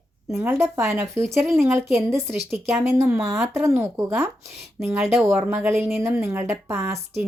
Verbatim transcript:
നിങ്ങളുടെ ഫ്യൂച്ചറിൽ നിങ്ങൾക്ക് എന്ത് സൃഷ്ടിക്കാമെന്ന് മാത്രം നോക്കുക. നിങ്ങളുടെ ഓർമ്മകളിൽ നിന്നും, നിങ്ങളുടെ പാസ്റ്റിൻ്റെ